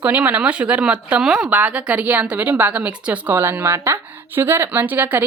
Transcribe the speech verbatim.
కొని మనము షుగర్ మొత్తము బాగా కరిగే అంత వరకు బాగా మిక్స్ చేసుకోవాలన్నమాట. షుగర్ మంచిగా కరిగి